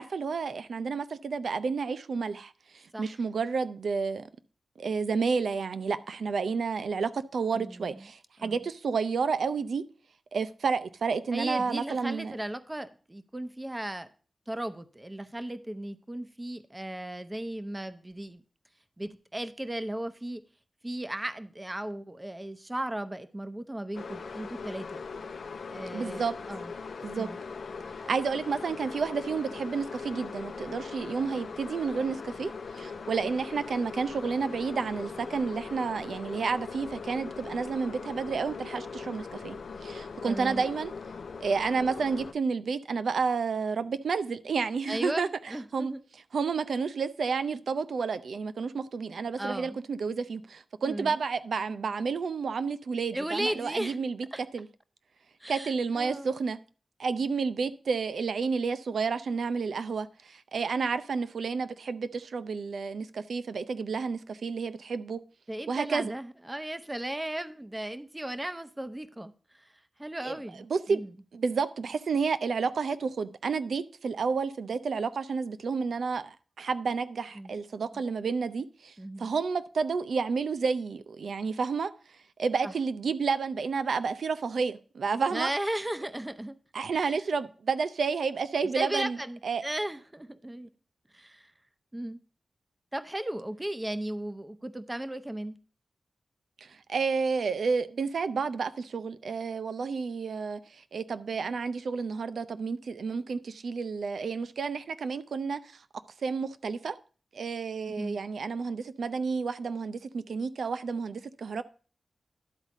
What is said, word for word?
عارفة اللي هو إحنا عندنا مثل كده بقى بيننا عيش وملح، مش صح. مجرد آآ زمالة يعني، لأ إحنا بقينا العلاقة اتطورت شوية، إمم، الحاجات آه. الصغيرة أوي دي آآ فرقت، فرقت إن هي أنا دي اللي خلّت مثلًا العلاقة يكون فيها ترابط، اللي خلّت إن يكون في آآ زي ما بي بتتقال كده اللي هو في في عقد أو آآ شعرة بقت مربوطة ما بينكم أنتم التلاتة آآ بالضبط، آه، بالضبط. إمم. عايزة أقول لِك مثلًا كان في واحدة فيهم بتحب نسكافيه جدًا، ما بتقدرش يومها يبتدي من غير نسكافيه، ولإن إحنا كان مكان شغلنا بعيد عن السكن اللي إحنا يعني اللي هي قاعدة فيه، فكانت بتبقى نازلة من بيتها بدري أوي ما بتلحقش تشرب نسكافيه، فكنت أنا تمام. دايمًا آآ أنا مثلًا جِبت من البيت أنا بقى ربة منزل يعني أيوه. هم هم ما كانوش لسه يعني ارتبطوا ولا يعني ما كانوش مخطوبين، أنا بس الوحيدة اللي آه. كنت متجوزة فيهم، فكنت بقى إمم. باع باع باعاملهم معاملة ولادي فاهمة، اللي هو ولادي. أجيب من البيت كاتل، كاتل للمَيّة آه. السخنة، أجيب من البيت العين اللي هي الصغيرة عشان نعمل القهوة، آآ أنا عارفة إن فلانة بتحب تشرب النسكافيه، فبقيت أجيب لها النسكافيه اللي هي بتحبه، ده إيه الدلع ده! وهكذا. آه يا سلام! ده أنتِ ونعم الصديقة، حلو أوي، آآ بُصّي إمم. بالضبط، باحس إن هي العلاقة هات وخُد، أنا ادّيت في الأول في بداية العلاقة عشان أثبت لهم إن أنا حابة أنجّح إمم، الصداقة إمم. اللي ما بيننا دي، اهم. فهُم ابتدوا يعملوا زيي، يعني فاهمة، آآ بقت صح. اللي تجيب لبن بقينا بقى بقى في رفاهية، بقى فاهمة، إحنا هنشرب بدل شاي هيبقى شاي شاي بلبن بلبن آآ أيوه. إمم. طب حلو أوكي، يعني و وكنتم بتعملوا إيه كمان؟ آآ آآ بنساعد بعض بقى في الشغل، آآ والله آآ طب أنا عندي شغل النهارده، طب مين ت ممكن تشيل ال هي المشكلة إن إحنا كمان كنا أقسام مختلفة، آآ اهم. يعني أنا مهندسة مدني، واحدة مهندسة ميكانيكا، واحدة مهندسة كهربا.